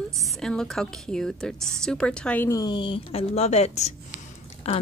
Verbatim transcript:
And look how cute. They're super tiny. I love it. Um,